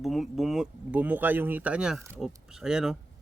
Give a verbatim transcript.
Bum bum bumuka yung hita niya. Oops, ayan oh.